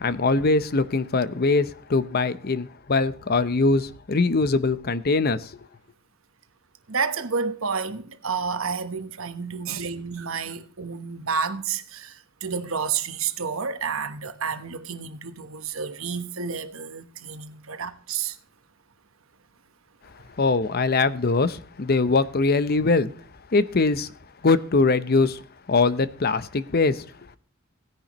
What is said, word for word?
I'm always looking for ways to buy in bulk or use reusable containers. That's a good point. Uh, I have been trying to bring my own bags to the grocery store, and uh, I'm looking into those uh, refillable cleaning products. Oh, I love those. They work really well. It feels good to reduce all that plastic waste.